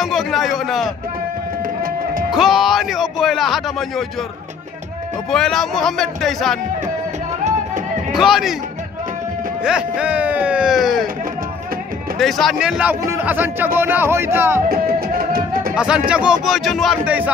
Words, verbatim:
ngok na yo na koni o boyla hadama ñojor o boyla Mohamed Ndeysaan koni eh eh Ndeysaan nen la funun Assane Thiago na hoyta Assane Thiago bo Januar Ndeysaan